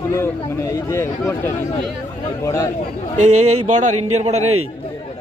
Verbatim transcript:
মানে এই যে উপরটা এই বর্ডার এই এই বর্ডার ইন্ডিয়ার বর্ডার এই